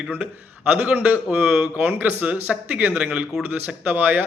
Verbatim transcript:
അതുകൊണ്ട് കോൺഗ്രസ് ശക്തി കേന്ദ്രങ്ങളിൽ കൂടുതൽ ശക്തമായ